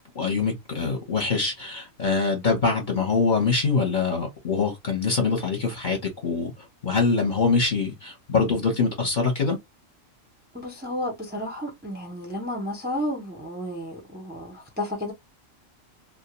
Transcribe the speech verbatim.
ويومِك آآ وِحِش، آآ ده بعد ما هو مشي والّا وهو كان لسه بيضغط عليكِ في حياتِك و وهل لمّا هو مشي برضه فضلتِ متأثّرة كده؟ بُص، هو بصراحة يعني لمّا مشى و واختفى كده